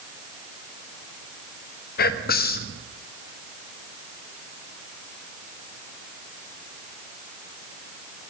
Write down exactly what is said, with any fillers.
X